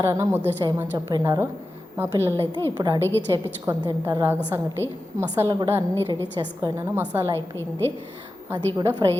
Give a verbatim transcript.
అన్న ముద్ద చేయమని చెప్పినారు. మా పిల్లలు అయితే ఇప్పుడు అడిగి చేపించుకొని తింటారు రాగి సంగటి. మసాలా కూడా అన్నీ రెడీ చేసుకున్నాను. మసాలా అయిపోయింది, అది కూడా ఫ్రై